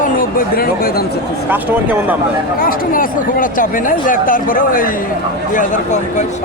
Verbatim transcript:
নব্বই বিরানব্বই দাম চাচ্ছে। কাস্টমার কেমন দাম? কাস্টমার আজকে খুব একটা চাপে নাই, যাক তারপরেও এই দুই হাজার কম কয়।